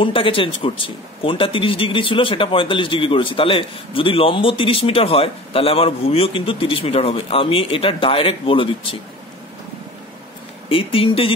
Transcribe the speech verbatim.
কোনটাকে চেঞ্জ করছি, কোনটা তিরিশ ডিগ্রি ছিল সেটা পঁয়তাল্লিশ ডিগ্রি করেছি। তাহলে যদি লম্ব তিরিশ মিটার হয় তাহলে আমার ভূমিও কিন্তু তিরিশ মিটার হবে। আমি এটা ডাইরেক্ট বলে দিচ্ছি। এই তিনটে